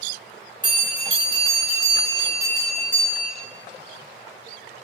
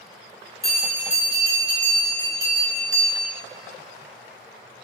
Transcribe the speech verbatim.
(no speech)